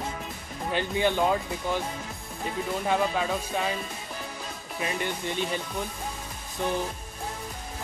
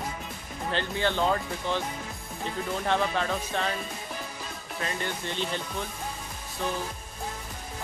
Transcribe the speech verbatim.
to help me a lot, because if you don't have a paddock stand, a friend is really helpful. So